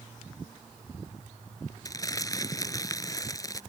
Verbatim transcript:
(no speech)